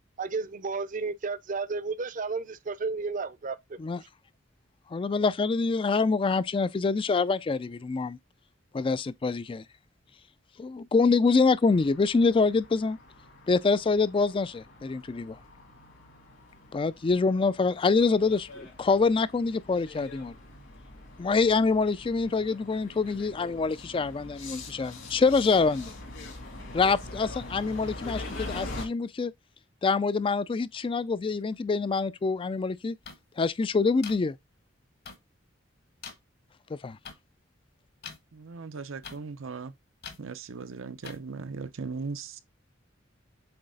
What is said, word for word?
اگه بازی میکرد زده بودش الان دیسکاشن دیگه نبود رفته بود. حالا بالاخره دیگه هر موقع همچین حرفی زدی شهروند کردی بیرون، ما هم با دستت بازی کردیم. گنده گوزی نکن دیگه، بشین یه تارگت بزن، بهتره سایدت باز نشه بریم تو دیوار. بعد یه جمله فقط علیرضا داداش کاور نکن دیگه، پاره کردیم ما ما هی امیر مالکی رو می‌بینیم تارگت می‌کنیم، تو میگی امیر مالکی شهروند، امیر مالکی شهروند. چرا شهرونده؟ رفت اصلا امیر مالکی مشکوکیت اصلیش این بود که در مورد من و تو هیچ چی نگفت. یه ایونتی بین من و تو امیر مالکی تشکیل شده بود دیگه. بفهم. من تشکر میکنم، مرسی بازی رنگ کردید. مهیار که نیست